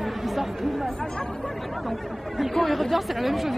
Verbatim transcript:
Il sort. Donc, quand il revient, c'est la même chose.